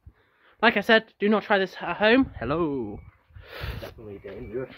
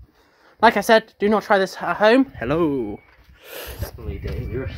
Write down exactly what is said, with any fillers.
Like I said, do not try this at home. Hello. It's really dangerous.